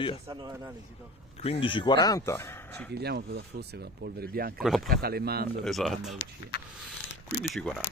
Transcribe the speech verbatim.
Già stanno le analisi, no? quindici quaranta. Ci chiediamo cosa fosse quella polvere bianca attaccata alle mandorle. Esatto. quindici quaranta.